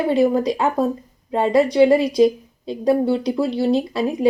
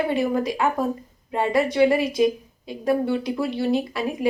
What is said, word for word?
व्हिडिओमध्ये आपण ब्रायडल ज्वेलरीचे एकदम ब्युटिफुल, युनिक आणि